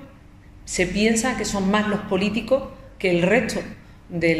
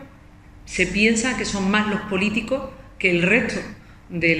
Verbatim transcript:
se piensa que son más los políticos que el resto de